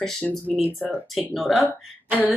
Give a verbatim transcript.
Christians we need to take note of. And then the